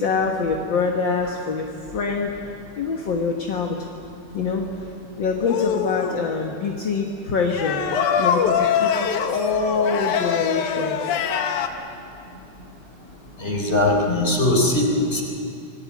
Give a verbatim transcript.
for your brothers, for your friend, even for your child. You know, we are going to talk about uh, beauty pressure. You know, because it keeps all generations. Exactly. So see,